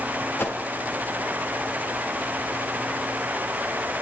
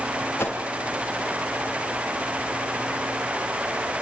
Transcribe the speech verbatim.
(no speech)